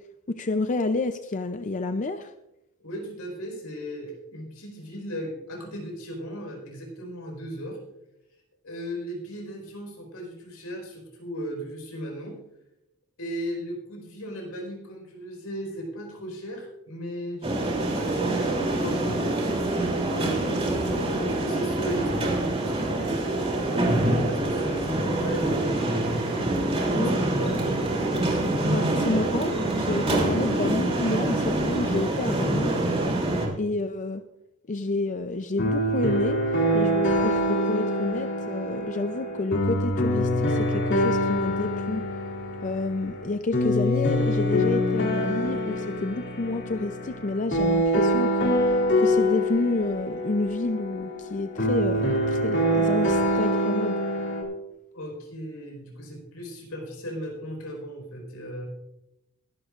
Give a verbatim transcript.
où tu aimerais aller, est-ce qu'il y a, il y a la mer? Oui, tout à fait. C'est une petite ville euh, à côté de Tiran, euh, exactement à deux heures. Euh, les billets d'avion sont pas du tout chers, surtout euh, d'où je suis maintenant. Et le coût de vie en Albanie, comme tu le sais, c'est pas trop cher, mais tu peux quand même assez bien avoir un peu de sécurité, que ce soit étudiant ou que ce soit travailleur. Bah, c'est marrant, j'ai vraiment vraiment aimé cette ville, j'ai été à Bali et heu, j'ai, heu, j'ai beaucoup aimé et je et je pour être honnête, heu, j'avoue que le côté touristique, c'est quelque chose qui m'a déplu. Hem, il y a quelques années, j'ai déjà été à Bali où c'était beaucoup moins touristique, mais là, j'ai l'impression que que c'est devenu, heu, une ville où qui est très, heu, très instagrammable. Ok, du coup c'est plus superficiel maintenant qu'avant en fait. Et, euh,